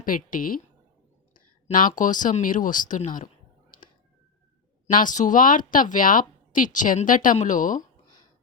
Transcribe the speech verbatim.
పెట్టి నా కోసం మీరు వస్తున్నారు. నా సువార్త వ్యాప్తి చెందటంలో